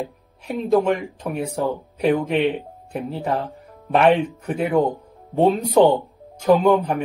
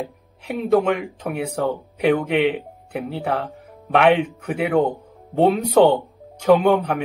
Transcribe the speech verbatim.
행동을 통해서 배우게 됩니다. 말 그대로 몸소 경험하면서